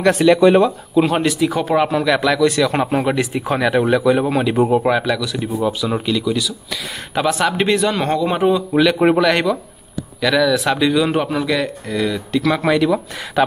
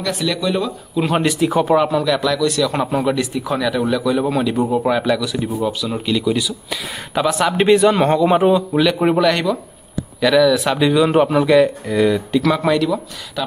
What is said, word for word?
select কৰি ল'ব কোনখন ডিস্ট্ৰিক্টৰ পৰা আপোনালোকে এপ্লাই কৰিছে এখন আপোনালোকৰ ডিস্ট্ৰিক্টখন ইয়াতে উল্লেখ কৰি ল'ব মই ডিব্ৰুগড়ৰ পৰা এপ্লাই কৰিছোঁ ডিব্ৰুগড় অপশ্যনত ক্লিক কৰি দিছোঁ তাৰপৰা সাব ডিভিজন মহকুমাটো উল্লেখ কৰিবলৈ আহিব ইয়াতে সাব ডিভিজনটো আপোনালোকে টিক মাৰ্ক মাৰি দিব